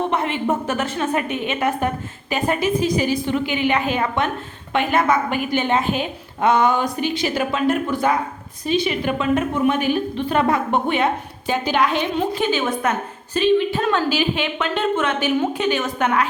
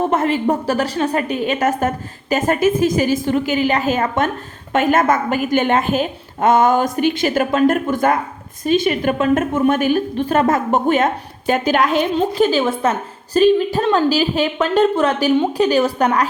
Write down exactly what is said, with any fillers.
भाविक भक्त दर्शनासाठी येत असतात, त्यासाठीच ही सिरीज सुरू केलेली आहे। आपण पहिला भाग बघितलेला आहे श्री क्षेत्र पंढरपूरचा। श्री क्षेत्र पंढरपूरमधील दुसरा भाग बघूया। त्यातील आहे मुख्य देवस्थान। श्री विठ्ठल मंदिर हे पंढरपुरातील मुख्य देवस्थान आहे।